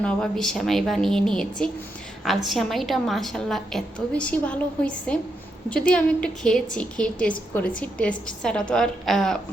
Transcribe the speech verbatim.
নবাবী সেমাই বানিয়ে নিয়েছি। আর সেমাইটা মাশাল্লাহ এত বেশি ভালো হয়েছে, যদি আমি একটু খেয়েছি, খেয়ে টেস্ট করেছি, টেস্ট ছাড়া তো আর